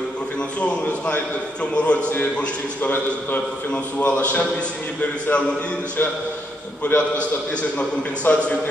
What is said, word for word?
Профінансовано, ви знаєте, в цьому році Борщівська райдержадміністрація профінансувала ще дві сім'ї переселені і ще порядка ста тисяч на компенсацію